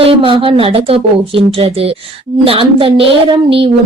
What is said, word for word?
நிச்சயமாக நடக்க போகின்றது. அந்த நேரம் நீ